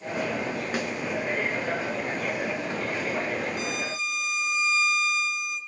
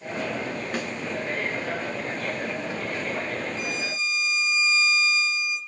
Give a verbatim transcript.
(no speech)